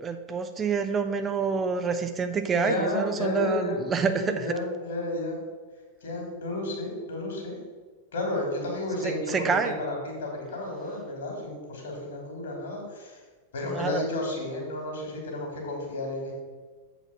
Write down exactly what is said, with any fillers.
El posti es lo menos resistente que hay. Esas no son las... ya, ya, ya, ya, no lo sé, no lo sé. Claro, yo también hubiese Se, dicho se lo del caen. parapente americano, ¿no? En verdad, si no fuese así una dura, nada. Pero me lo ha Nada. dicho así, ¿eh? No, no sé si tenemos que confiar en él.